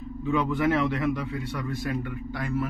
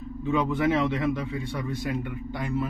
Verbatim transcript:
दुर्गा पूजा नै आउँदैछ नि त, फेरि सर्भिस सेन्टर टाइममा